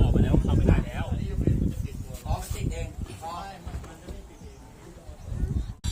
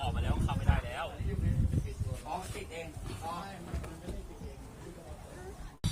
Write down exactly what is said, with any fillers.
ออกไปแล้วเข้าไม่ได้แล้วอ๋อติดเอง